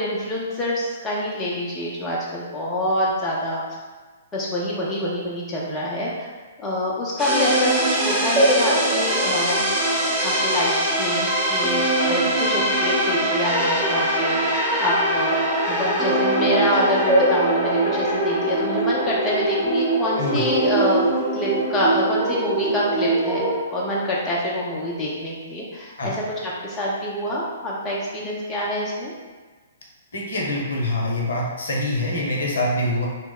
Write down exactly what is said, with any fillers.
Influencers का ही ले लीजिए जो आजकल बहुत ज़्यादा बस वही, वही, वही, वही चल रहा है। अ, उसका भी असर कुछ होता ही है आपकी अ, आपकी लाइफ में कि अ, कुछ क्रिएट देखते आ रहे हैं वहाँ पे आप अ, मतलब जैसे मेरा अगर मैं बताऊँ तो मैंने कुछ ऐसे देख लिया तो मुझे मन करता है मैं देखूँ ये कौन-सी अ, क्लिप का अ, कौन-सी मूवी का क्लिप है और मन करता है फिर वो मूवी देखने के लिए। ऐसा कुछ आपके साथ भी हुआ? आपका एक्सपीरियंस क्या है इसमें? देखिए, बिल्कुल हाँ, ये बात सही है, ये मेरे साथ भी हुआ।